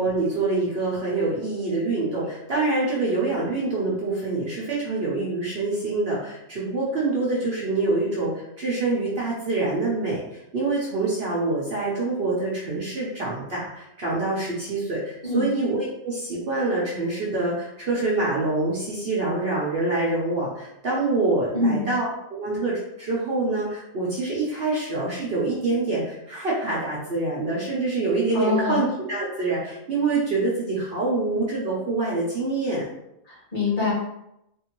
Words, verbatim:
你做了一个很有意义的运动，当然这个有氧运动的部分也是非常有益于身心的，只不过更多的就是你有一种置身于大自然的美。因为从小我在中国的城市长大，长到十七岁，所嗯。以我已经习惯了城市的车水马龙、熙熙攘攘、人来人往。当我来到嗯。蒙特特之后呢，我其实一开始哦，是有一点点害怕大自然的，甚至是有一点点抗拒哦。大自然，因为觉得自己毫无这个户外的经验。明白。